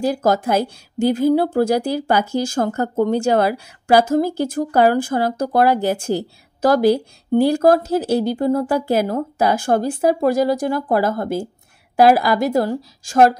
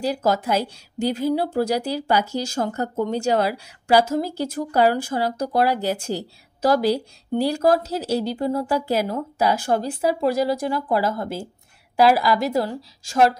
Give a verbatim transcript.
দের কথায় বিভিন্ন প্রজাতির পাখির সংখ্যা কমে যাওয়ার প্রাথমিক কিছু কারণ শনাক্ত করা গেছে। তবে নীলকণ্ঠের এই বিপন্নতা কেন তা সবিস্তার পর্যালোচনা করা হবে। তার আবেদন সরকার